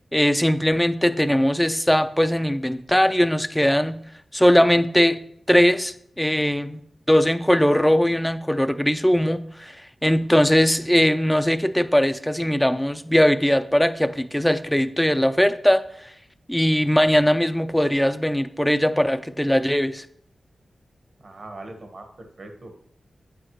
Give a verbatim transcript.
Eh, simplemente tenemos esta pues en inventario, nos quedan solamente tres, eh, dos en color rojo y una en color gris humo. Entonces, eh, no sé qué te parezca si miramos viabilidad para que apliques al crédito y a la oferta y mañana mismo podrías venir por ella para que te la lleves. Ah, vale, Tomás, perfecto.